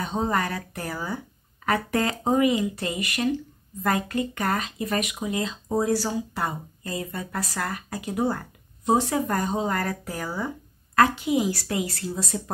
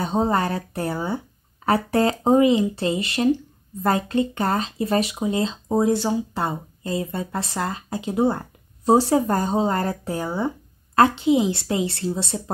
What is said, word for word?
rolar a tela até Orientation, vai clicar e vai escolher horizontal, e aí vai passar aqui do lado. Você vai rolar a tela, aqui em Spacing você pode